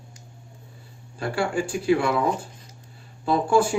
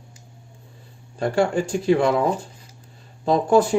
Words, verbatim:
D'accord, est équivalente. Donc, quand